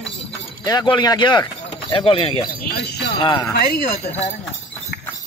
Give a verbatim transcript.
ਇਹ ਗੋਲੀਆਂ ਲੱਗੀਆਂ ਇਹ ਗੋਲੀਆਂ ਲੱਗੀਆਂ ਅੱਛਾ ਫਾਇਰਿੰਗ ਹੋਤਾ ਹੈ